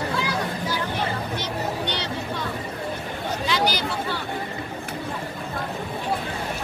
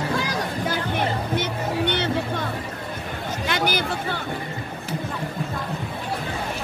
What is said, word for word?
La never come.